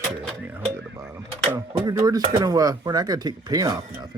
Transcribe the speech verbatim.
Okay, yeah, I'll get the bottom. So we're, we're just gonna, uh, we're not gonna take the paint off nothing.